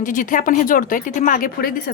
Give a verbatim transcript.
म्हणजे जिथे आपण हे जोडतोय तिथे मागे पुढे दिसत